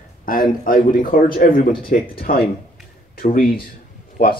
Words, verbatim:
And I would encourage everyone to take the time to read what